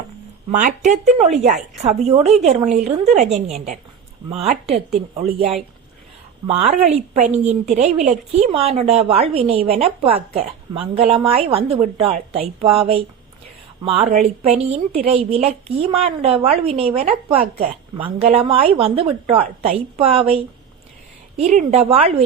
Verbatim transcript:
மாற்றத்தின் ஒளியாய் கவியோடு ஜெர்மனியிலிருந்து ரஜினி என்றன். மாற்றத்தின் ஒளியாய் மார்கழிப்பனியின் திரைவிலக்கி மானுட வாழ்வினை வெனப்பாக்க மங்களமாய் வந்துவிட்டாள் தைப்பாவை. மார்கழிப்பனியின் திரை விலக்கி மானுட வாழ்வினை வெனப்பாக்க மங்களமாய் வந்துவிட்டாள் தைப்பாவை. இருண்ட வாழ்வின்